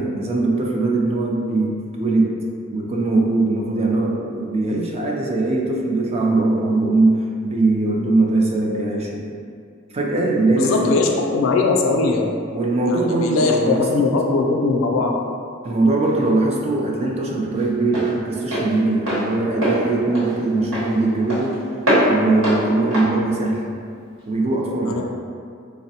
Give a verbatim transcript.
ذنب الطفل ده ان هو بيتولد ويكون موجود، المفروض يعني هو بيعيش عادي زي اي طفل، بيطلع عنده اب وام، بيودوه المدرسه، بيعيشوا. فجاه يلاقي بالظبط، نفسه. ويعيش حياته مع عيله سويه. والموضوع يعني برضو بيلاقي لو لاحظته، احترام اب وام مع بعض. الموضوع برضو لو لاحظته هتلاقيه انتشر بطريقه كبيره على السوشيال ميديا، اللي هو هيلاقي اي اتنين دلوقتي مشهورين بيتجوزوا ويعملوهم الموضوع سهل وبيجيبوا اطفال.